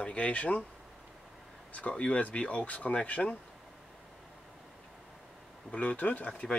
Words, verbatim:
navigation. It's got U S B aux connection, Bluetooth, activate